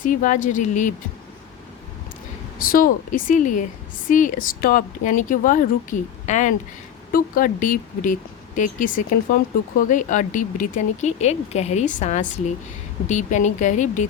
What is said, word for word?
She was relieved. सो इसीलिए सी stopped यानी कि वह रुकी, and took a deep breath, take की सेकेंड फॉर्म टुक हो गई, और डीप ब्रीथ यानी कि एक गहरी सांस ली। डीप यानी गहरी, ब्रीथ